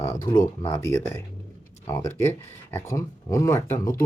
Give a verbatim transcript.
ধুলো না দিয়ে দেয়। আমাদেরকে এখন অন্য একটা নতুন